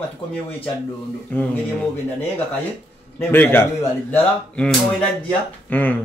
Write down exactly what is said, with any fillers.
Tukomyewo ekyaddondo ngeri emubenda naye nga kaye ne bali dala oyinajja